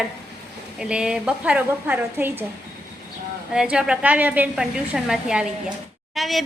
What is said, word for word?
એટલે બફારો બફારો થઈ જાય. અને જો આપણા કાવ્યાબેન પણ ટ્યુશનમાંથી આવી ગયા. કાવ્યા